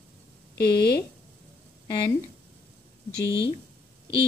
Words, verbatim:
A N G E.